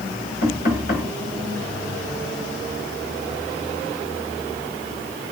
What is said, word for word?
(no speech)